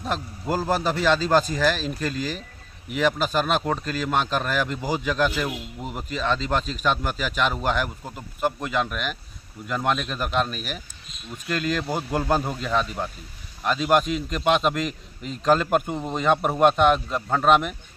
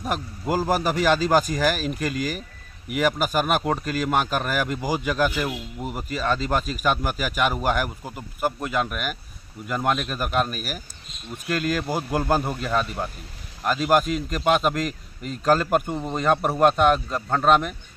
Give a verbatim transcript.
गोलबंद अभी आदिवासी है, इनके लिए ये अपना सरना कोड के लिए मांग कर रहे हैं। अभी बहुत जगह से आदिवासी के साथ में अत्याचार हुआ है, उसको तो सब कोई जान रहे हैं, जनवाने की दरकार नहीं है। उसके लिए बहुत गोलबंद हो गया है आदिवासी आदिवासी इनके पास। अभी कल परसों यहाँ पर हुआ था भंडरा में,